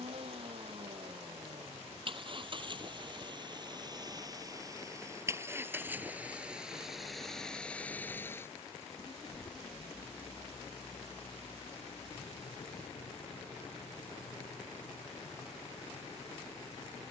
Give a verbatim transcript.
(no speech)